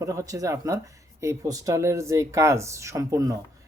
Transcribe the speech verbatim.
পরে হচ্ছে যে আপনার এই পোস্টালের যে কাজ সম্পূর্ণ